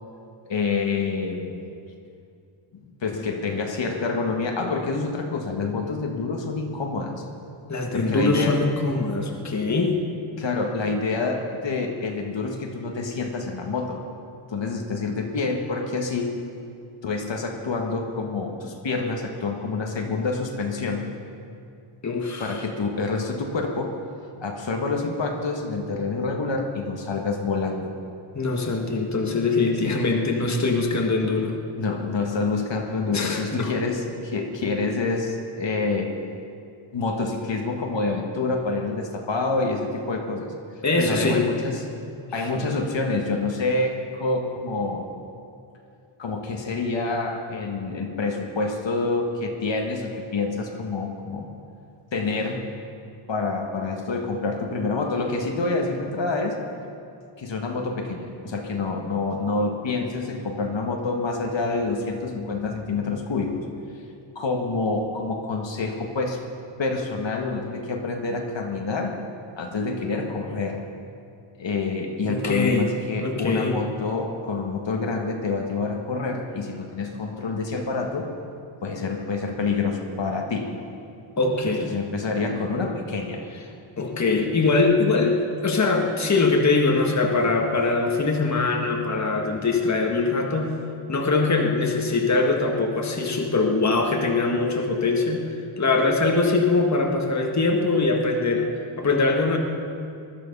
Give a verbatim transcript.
eh, pues que tenga cierta ergonomía. Ah, porque eso es otra cosa, las botas de enduro son incómodas, Las de porque la enduro idea, son incómodas, ok. claro, la idea del enduro es que tú no te sientas en la moto, tú necesitas ir de pie, porque así tú estás actuando como, tus piernas actúan como una segunda suspensión para que Uf, tu, el resto de tu cuerpo absorba los impactos en el terreno irregular y no salgas volando. no, Santi, entonces definitivamente no estoy buscando enduro. No, no estás buscando enduro. Entonces No. quieres, qui- quieres es eh, motociclismo como de aventura para ir al destapado y ese tipo de cosas. Pues Eso hay, hay sí. muchas, hay muchas opciones. Yo no sé co- cómo, como qué sería el, el presupuesto que tienes o que piensas como, como tener para, para esto de comprar tu primera moto. Lo que sí te voy a decir de entrada es que sea una moto pequeña, o sea, que no, no, no pienses en comprar una moto más allá de doscientos cincuenta centímetros cúbicos. Como, como consejo, pues, personal, uno tiene que aprender a caminar antes de querer correr. Eh, y el Ok, problema es que ok. una moto con un motor grande te va a llevar a correr y si no tienes control de ese aparato, puede ser, puede ser peligroso para ti. Ok, Entonces yo empezaría con una pequeña. ok. Igual, igual, o sea, sí, lo que te digo, ¿no? O sea, para, para un fin de semana, para distraerme un rato, no creo que necesite algo tampoco así súper guau, que tenga mucha potencia. La verdad es algo así como para pasar el tiempo y aprender, aprender algo nuevo.